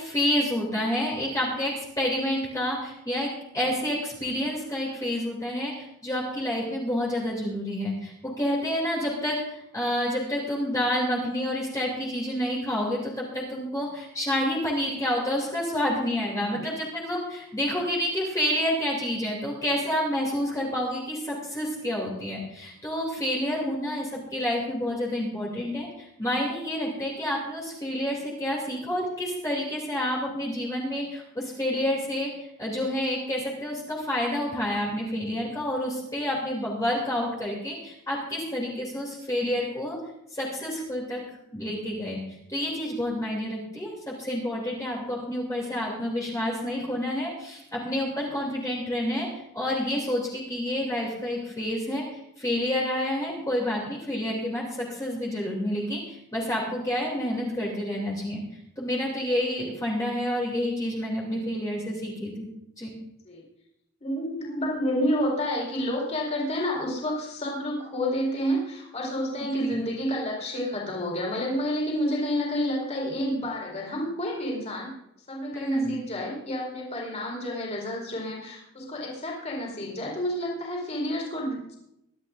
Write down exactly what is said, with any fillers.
Phase होता है, एक आपके एक्सपेरिमेंट का या एक ऐसे एक्सपीरियंस का एक फेज़ होता है जो आपकी लाइफ में बहुत ज़्यादा ज़रूरी है। वो कहते हैं ना, जब तक अ, जब तक तुम दाल मखनी और इस टाइप की चीज़ें नहीं खाओगे तो तब तक तुमको शाही पनीर क्या होता है उसका स्वाद नहीं आएगा। मतलब जब तक तुम देखोगे नहीं कि फेलियर क्या चीज़ है तो कैसे आप महसूस कर पाओगे कि सक्सेस क्या होती है। तो फेलियर होना है सबकी लाइफ में बहुत ज़्यादा इम्पोर्टेंट है। मायने ये रखता है कि आपने उस फेलियर से क्या सीखा और किस तरीके से आप अपने जीवन में उस फेलियर से अ, जो है एक कह सकते हैं उसका फ़ायदा उठाया आपने फेलियर का, और उस पे आपने वर्कआउट करके आप किस तरीके से उस फेलियर को सक्सेसफुल तक लेके गए। तो ये चीज़ बहुत मायने रखती है। सबसे इम्पोर्टेंट है आपको अपने ऊपर से आत्मविश्वास नहीं खोना है, अपने ऊपर कॉन्फिडेंट रहना है और ये सोच के कि ये लाइफ का एक फेज़ है, फेलियर आया है कोई बात नहीं, फेलियर के बाद सक्सेस भी ज़रूर मिलेगी। बस आपको क्या है, मेहनत करते रहना चाहिए। तो मेरा तो यही फंडा है और यही चीज़ मैंने अपने फेलियर से सीखी थी। जी। हुँ, बट यही होता है कि लोग क्या करते हैं ना, उस वक़्त सब्र खो देते हैं और सोचते हैं कि जी। ज़िंदगी का लक्ष्य ख़त्म हो गया। मले मगर लेकिन मुझे कहीं न कहीं लगता है एक बार अगर हम कोई भी इंसान सब्र करना हुँ, सीख जाए या अपने परिणाम जो है, रिज़ल्ट्स जो हैं, उसको एक्सेप्ट करना सीख जाए, तो मुझे लगता है फेलियर्स को